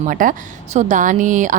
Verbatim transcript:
అన్నమాట. సో దాని